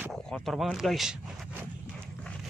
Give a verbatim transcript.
kotor banget guys.